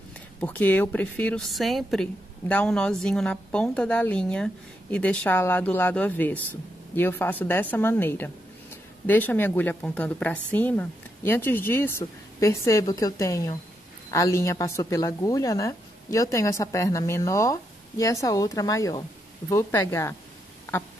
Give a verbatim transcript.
porque eu prefiro sempre dar um nozinho na ponta da linha e deixar lá do lado avesso. E eu faço dessa maneira. Deixo a minha agulha apontando para cima e antes disso, percebo que eu tenho, a linha passou pela agulha, né? E eu tenho essa perna menor e essa outra maior. Vou pegar a